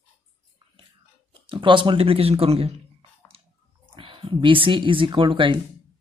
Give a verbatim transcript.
Cross multiplication करून घ्या. B C is equal to काय येईल,